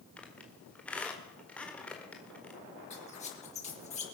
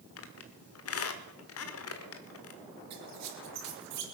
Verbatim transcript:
(no speech)